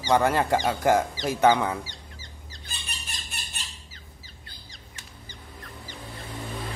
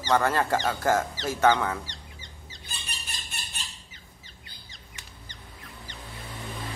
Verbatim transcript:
warnanya agak-agak kehitaman.